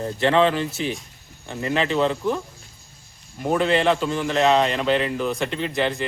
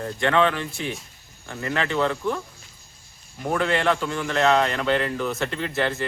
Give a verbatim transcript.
జనవరి నుంచి నిన్నటి వరకు మూడు వేల తొమ్మిది వందల ఎనభై రెండు సర్టిఫికేట్ జారీ